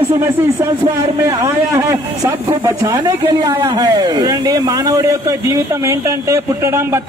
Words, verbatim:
मसीह संसार में आया है, सबको बचाने के लिए आया है। చూడండి, మానవుడి యొక్క జీవితం ఏంటంటే పుట్టడం